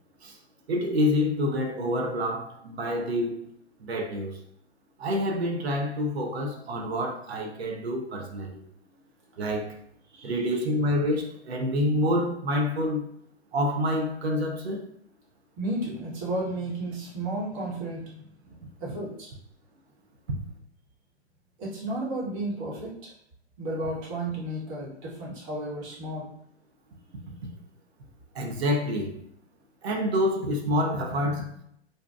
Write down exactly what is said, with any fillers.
It's easy to get overwhelmed by the bad news. I have been trying to focus on what I can do personally, like reducing my waste and being more mindful of my consumption. Me too. It's about making small, confident efforts. It's not about being perfect, but about trying to make a difference, however small. Exactly. And those small efforts